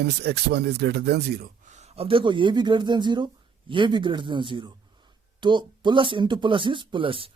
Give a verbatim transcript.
Minus x one is greater than zero. अब देखो ये भी ग्रेटर देन जीरो, ये भी ग्रेटर देन जीरो, तो plus into plus is plus.